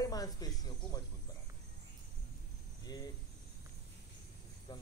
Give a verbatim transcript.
मांसपेशियों को मजबूत बनाता है। ये